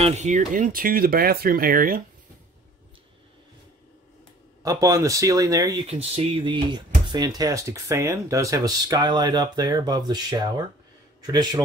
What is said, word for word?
Down here into the bathroom area. Up on the ceiling there, you can see the fantastic fan. It does have a skylight up there above the shower. Traditional